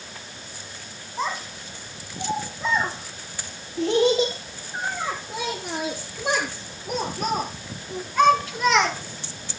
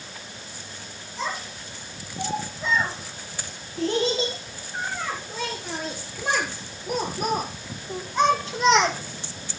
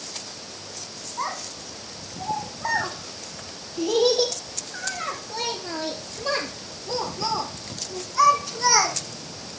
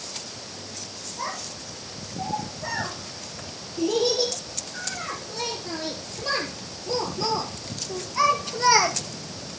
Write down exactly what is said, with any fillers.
Come on, more, more.